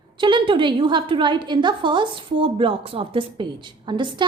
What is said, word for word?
Children, today you have to write in the first four blocks of this page. Understand?